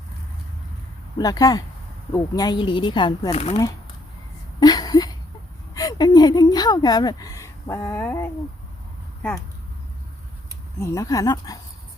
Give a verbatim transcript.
ราคาลูกใหญ่อีหลีดีค่ะเพื่อนมั้งเนี่ยทั้งใหญ่ทั้งยาวค่ะเพื่อนว้ายค่ะนี่เนาะค่ะเนาะ